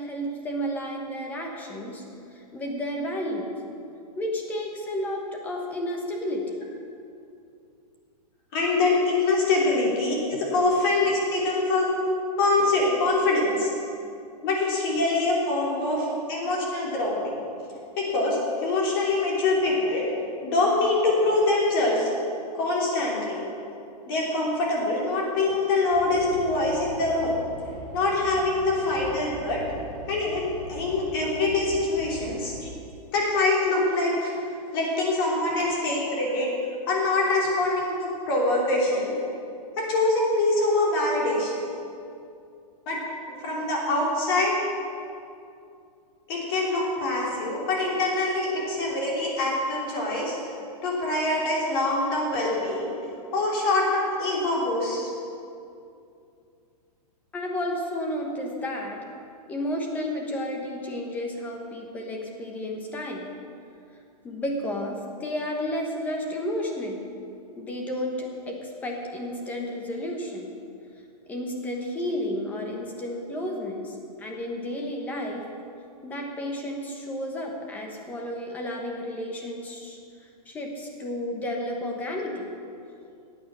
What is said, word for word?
helps them align their actions with their values, which takes a lot of inner stability. And that inner stability is often mistaken for concept confidence, but it's really a form of emotional grounding. Because emotionally mature people don't need to prove themselves constantly. They are comfortable not being the loudest voice in the room, not having the final word, and in, in everyday situations that might look like letting someone else take credit or not responding to provocation or choosing peace over validation. But from the outside, it can look passive, but internally it's a very active choice to prioritize long-term well-being over short-term ego boosts. I've also noticed that emotional maturity changes how people experience time because they are less rushed emotionally. They don't expect instant resolution, instant healing, or instant closeness, and in daily life, that patience shows up as following allowing relationships to develop organically.